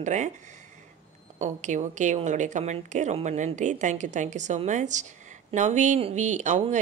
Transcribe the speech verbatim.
பண்ணுறேன். Okay okay உங்களுடைய கமெண்ட்க்கு ரொம்ப நன்றி. Thank you thank you so much. Naveen we அவங்க